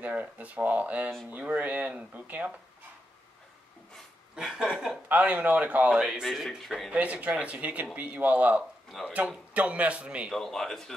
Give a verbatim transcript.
there this fall, and you were in boot camp? I don't even know what to call it. Basic, Basic training. Basic training, so he could beat you all up. No, don't don't mess with me. Don't lie. It's just